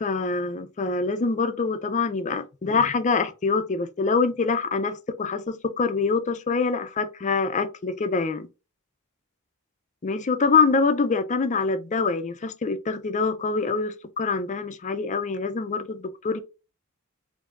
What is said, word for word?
ف فلازم برضه طبعًا يبقى ده حاجة احتياطي، بس لو أنتِ لاحقة نفسِك وحاسة السكر بيوطى شوية، لأ فاكهة، أكل كده يعني. ماشي، وطبعًا ده برضه بيعتمد على الدوا، يعني ما ينفعش تبقي بتاخدي دوا قوي أوي والسكر عندها مش عالي أوي، يعني لازم برضه الدكتور